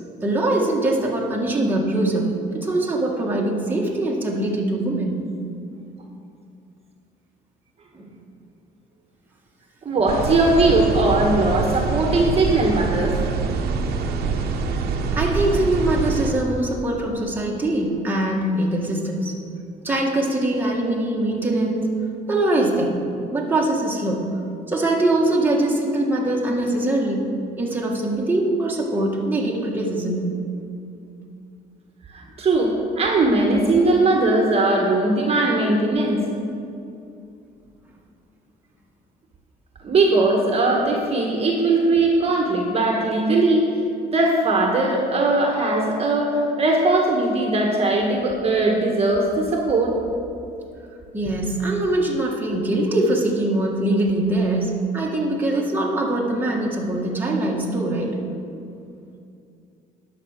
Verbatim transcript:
The law isn't just about punishing the abuser, it's also about providing safety and stability to women. What's your view on law supporting single mothers? I think single mothers deserve more support from society and legal systems. Child custody, alimony, maintenance, the law is there, but process is slow. Society also judges single mothers unnecessarily. Instead of sympathy or support, they get criticism. True, and many single mothers uh, don't demand maintenance because uh, they feel it will create conflict, but legally, the father uh, has a responsibility that child uh, deserves the support. Yes, and women should not feel guilty for seeking what's legally theirs. I think because it's not about the man, it's about the child rights too, right?